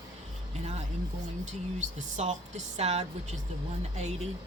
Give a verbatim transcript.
And I am going to use the softest side, which is the one eighty.